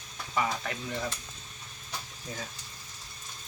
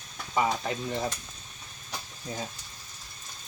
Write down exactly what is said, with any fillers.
ปลาเต็มเลยครับนี่ฮะ